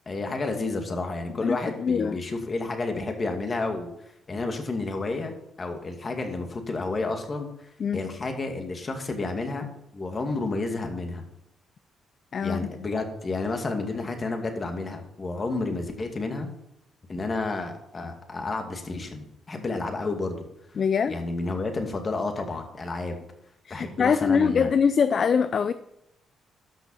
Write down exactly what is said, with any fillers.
هي حاجة لذيذة بصراحة، يعني كل واحد بي بيشوف ايه الحاجة اللي بيحب يعملها و... يعني انا بشوف ان الهواية او الحاجة اللي المفروض تبقى هواية اصلا هي مم. الحاجة اللي الشخص بيعملها وعمره ما يزهق منها. اه. يعني بجد، يعني مثلا من ضمن الحاجات اللي انا بجد بعملها وعمري ما زهقت منها ان انا أ- العب بلاي ستيشن. بحب الالعاب قوي برضو. بجد. يعني من هواياتي المفضلة اه طبعا الالعاب. بحب عارف ان انا بجد مثلا. نفسي اتعلم قوي.